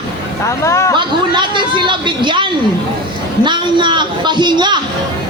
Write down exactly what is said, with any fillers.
Tama. Wag ho natin sila bigyan ng uh, pahinga.